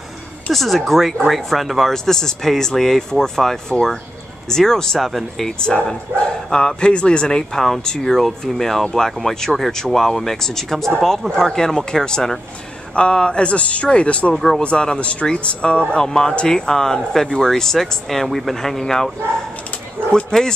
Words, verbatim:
This is a great, great friend of ours. This is Paisley A four five four zero seven eight seven. Uh, Paisley is an eight pound, two-year-old female black and white short-haired Chihuahua mix, and she comes to the Baldwin Park Animal Care Center. Uh, as a stray, this little girl was out on the streets of El Monte on February sixth, and we've been hanging out with Paisley.